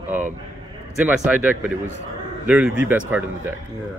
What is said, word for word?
Um, it's in my side deck, but it was literally the best card in the deck. Yeah.